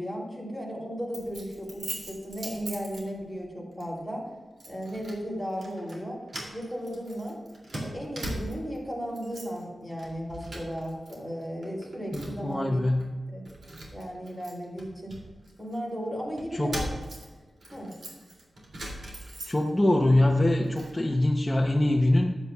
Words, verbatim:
Çünkü hani onda da dönüş yok açıkçası. Ne engellenebiliyor çok fazla ne de tedavi oluyor. Yakaladım mı en iyi günün yakalandığı an yani hastalığa e, sürekli zaman yani ilerlediği için bunlar da olur ama yine çok, çok doğru ya ve çok da ilginç ya en iyi günün